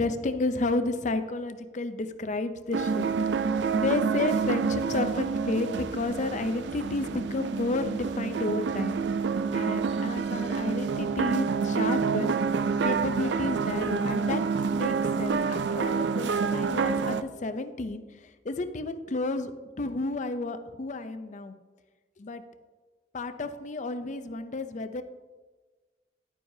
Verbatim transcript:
Interesting is how the psychological describes this movie. They say friendships often fade because our identities become more defined over time. And as our identities sharpen, capabilities die. That makes sense. At seventeen isn't even close to who I wa- who I am now. But part of me always wonders whether